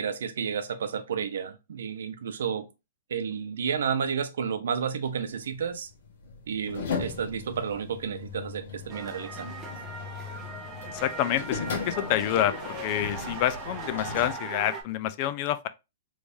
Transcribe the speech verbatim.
Así es que llegas a pasar por ella. I incluso el día nada más llegas con lo más básico que necesitas y estás listo para lo único que necesitas hacer, que es terminar el examen. Exactamente, siento que eso te ayuda, porque si vas con demasiada ansiedad, con demasiado miedo a